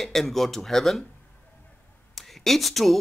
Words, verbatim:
and go to heaven. It's true